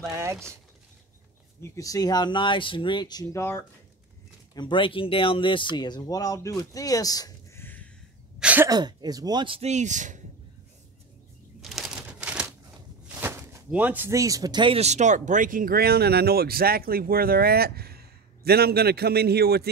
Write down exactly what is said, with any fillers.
bags. You can see how nice and rich and dark and breaking down this is. And what I'll do with this is once these once these potatoes start breaking ground and I know exactly where they're at, then I'm going to come in here with these